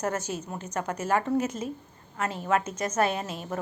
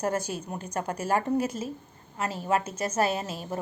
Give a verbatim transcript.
तर अशी मोठी चपाती लाटून घेतली आणि वाटीच्या साहाय्याने बरोबर